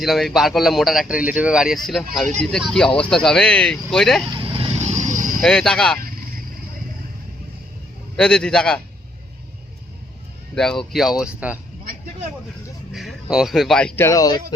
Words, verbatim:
এই বার করলাম মোটার একটা রিলেটিভে বাড়ি এসেছিল আমি দিতে কি অবস্থা হবে কই রে এই টাকা এ দিদি টাকা দেখো কি অবস্থা ও বাইকটার অবস্থা